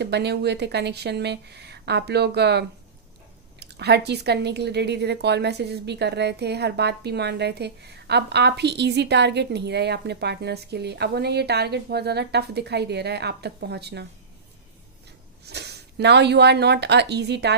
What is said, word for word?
बने हुए थे कनेक्शन में, आप लोग हर चीज करने के लिए रेडी थे, कॉल मैसेजेस भी कर रहे थे, हर बात भी मान रहे थे। अब आप ही इजी टारगेट नहीं रहे अपने पार्टनर्स के लिए, अब उन्हें ये टारगेट बहुत ज्यादा टफ दिखाई दे रहा है आप तक पहुंचना। Now you are not a easy target.